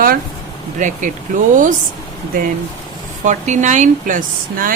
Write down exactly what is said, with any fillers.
bracket close, then forty-nine plus nine